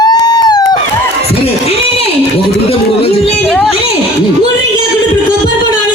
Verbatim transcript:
సరే ఒకటి ఉంటే మూడు